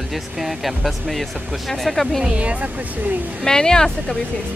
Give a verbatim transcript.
जिसके कैंपस में ये सब कुछ ऐसा कभी नहीं है, ऐसा कुछ नहीं है, मैंने आज तक कभी फेस